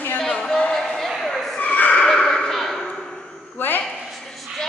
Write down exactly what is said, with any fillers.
Handle. What?